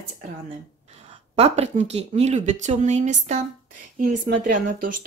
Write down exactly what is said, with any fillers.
раны. Папоротники не любят темные места. И несмотря на то, что